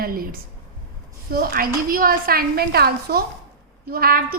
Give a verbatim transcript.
leads. So I give you assignment also. You have to